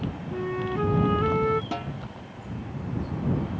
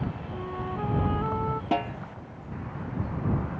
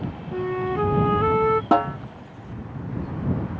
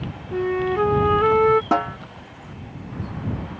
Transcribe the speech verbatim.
(no speech)